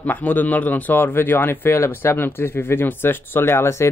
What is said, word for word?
محمود النهارده هنصور فيديو عن الفيلة، بس قبل ما نبتدي في الفيديو متنساش تصلي على سيدنا